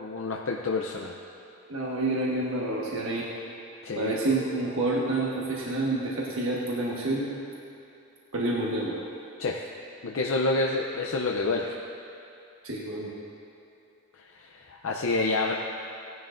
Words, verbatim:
un aspecto personal. No, yo creo que hay una relación ahí. Sí. A veces un jugador tan profesional dejarse llevar por la emoción, perdió el mundial. Sí, porque eso es lo que, eso es lo que duele. Sí, bueno. Así que ya